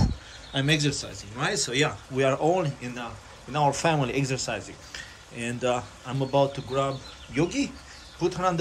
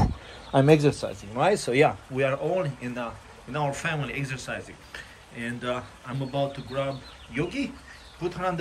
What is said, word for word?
I'm exercising, right? So yeah, we are all in uh, in our family exercising, and uh, I'm about to grab Yogi, put her on the